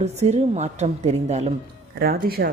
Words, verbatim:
ஒரு சிறு மாற்றம் தெரிந்தாலும் ராதிஷா